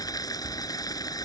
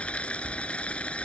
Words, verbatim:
(no speech)